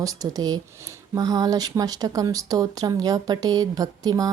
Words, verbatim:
नमोस्तुते। महालक्ष्म्यष्टकं स्तोत्रं यः पठेत् भक्तिमान्